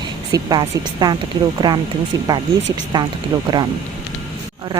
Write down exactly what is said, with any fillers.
สิบบาทสิบสตางค์ต่อกิโลกรัมถึงสิบบาทยี่สิบสตางค์ต่อกิโลกรัมอะไร